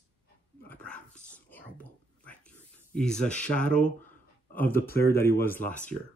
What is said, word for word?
Abraham's horrible. Like, he's a shadow of the player that he was last year.